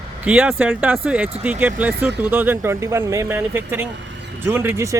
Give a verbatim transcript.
Kia Seltos H T K Plus two thousand twenty-one May manufacturing, June registration.